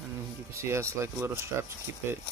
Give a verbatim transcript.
And you can see it has like a little strap to keep it